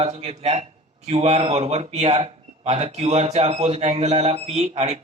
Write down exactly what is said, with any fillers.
बाजू घेतल्या Q R बरोबर पी आर. आता क्यू आर च्या अपोजिट अँगल आला पी आणि